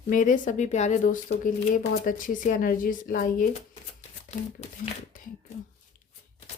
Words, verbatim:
मेरे सभी प्यारे दोस्तों के लिए बहुत अच्छी सी एनर्जीज लाइए। Thank you thank you thank you.